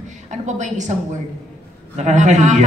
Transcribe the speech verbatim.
Ano pa ba yung isang word? Nakakahiya.